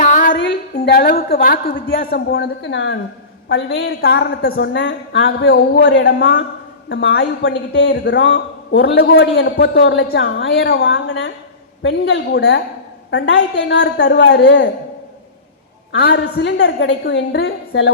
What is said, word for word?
ஆறில் இந்த அளவுக்கு வாக்கு வித்தியாசம் போனதுக்கு நான் பல்வேறு காரணத்தை சொன்னேன். ஆகவே ஒவ்வொரு இடமா நம்ம ஆய்வு பண்ணிக்கிட்டே இருக்கிறோம். ஒரு கோடி முப்பத்தோரு லட்சம் ஆயிரம் வாங்கின பெண்கள் கூட ரெண்டாயிரத்தி ஐநூறு தருவாரு, ஆறு சிலிண்டர் கிடைக்கும் என்று சில